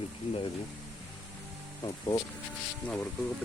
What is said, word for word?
ഉണ്ടായിരുന്നു. അപ്പോൾ അവർക്കൊക്കെ